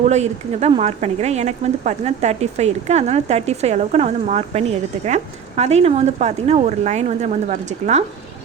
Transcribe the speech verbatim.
எவ்வளோ இருக்குங்கிறத மார்க் பண்ணிக்கிறேன். எனக்கு வந்து பார்த்திங்கன்னா தேர்ட்டி ஃபைவ் இருக்குது. அதனால் தேர்ட்டி ஃபைவ் அளவுக்கு நான் வந்து மார்க் பண்ணி எடுத்துக்கிறேன். அதையும் நம்ம வந்து பார்த்திங்கன்னா ஒரு லைன் வந்து நம்ம வந்து வரைஞ்சிக்கலாம்.